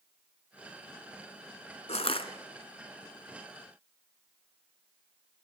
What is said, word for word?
(no speech)